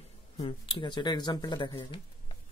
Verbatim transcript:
হুম ঠিক আছে, এটা এক্সাম্পলটা দেখা যাবে।